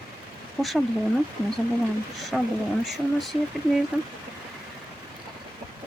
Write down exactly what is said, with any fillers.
По шаблону, не забуваємо шаблон, що у нас є під низом.